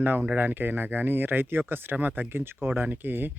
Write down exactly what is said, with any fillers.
ఉండడానికైనా కానీ రైతు యొక్క శ్రమ తగ్గించుకోవడానికి